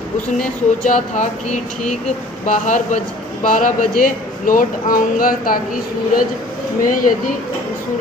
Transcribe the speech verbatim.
उसने सोचा था कि ठीक बाहर बज बारह बजे लौट आऊँगा ताकि सूरज में यदि